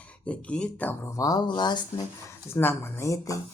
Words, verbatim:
який таврував, власне, знаменитий